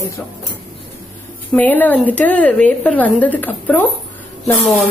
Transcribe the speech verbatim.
மேல வந்துட்டு வேப்பர் வந்ததுக்கு அப்புறம் நம்ம